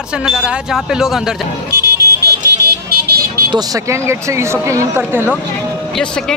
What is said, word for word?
से नज़ारा है जहाँ पे लोग अंदर जाए। तो सेकेंड गेट से इस वक्त इन करते हैं लोग। ये सेकेंड